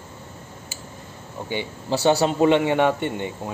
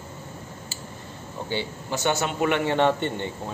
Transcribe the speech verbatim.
Okay, masasampulan nga natin eh kung